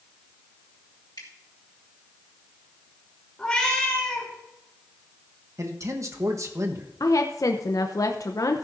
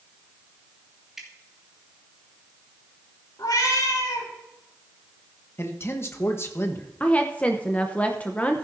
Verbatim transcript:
and it tends towards splendor. I had sense enough left to run